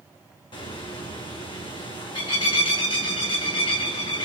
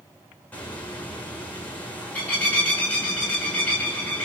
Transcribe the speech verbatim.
(no speech)